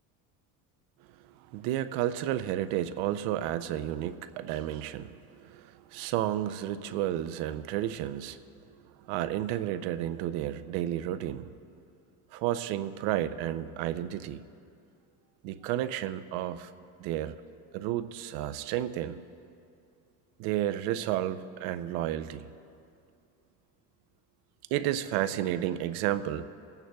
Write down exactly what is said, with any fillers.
Their cultural heritage also adds a unique dimension. Songs, rituals, and traditions are integrated into their daily routine, fostering pride and identity. The connection of their roots uh, strengthen their resolve and loyalty. It is fascinating example